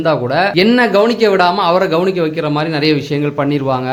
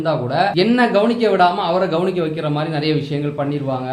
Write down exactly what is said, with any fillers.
இருந்தா கூட என்ன கவனிக்க விடாம அவரை கவனிக்க வைக்கிற மாதிரி நிறைய விஷயங்கள் பண்ணிடுவாங்க.